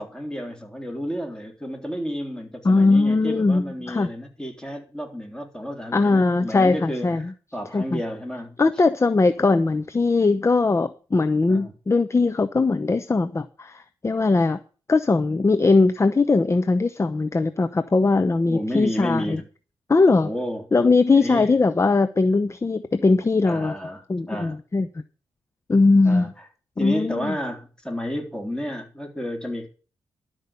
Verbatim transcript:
อบครั้งเดียวในสอบครั้งเดียวรู้เรื่องเลย คือมันจะไม่มีเหมือนกับสอืมัยนี้ไงที่แบบมว่ามันมีค่ะอะไรนะ ที แคท รอบหนึ่งรอบสองรอบสามอ่าใช่ไหมสมัยใช่นั้นก็ค่ะคือใช่สอบใช่ครั้งค่ะเดียวใช่ไหมอ๋อแต่สมัยก่อนเหมือนพี่ก็เหมือนอ่ารุ่นพี่เขาก็เหมือนได้สอบแบบเรียกว่าอะไรอ่ะก็สองมีเอ็นครั้งที่หนึ่งเอ็นครั้งที่สองเหมือนกันหรือเปล่าครับเพราะว่าเรามีโอ้ไม่พี่ชามีไม่มียอ๋อเหรอโอ้เรามีพี่อันนี้ชายที่แบบว่าเป็นรุ่นพี่เอ้ยเป็นพี่อ่าเราอะค่ะอืมอ่า อืมใช่ค่ะอืมอ่าอืทีนี้แต่ว่าม สมัยผมเนี่ยก็คือจะมี